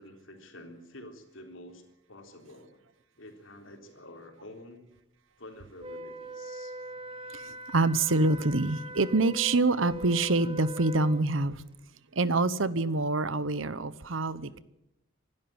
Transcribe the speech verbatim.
fiction feels the most possible. It highlights our own vulnerabilities. Absolutely. It makes you appreciate the freedom we have and also be more aware of how they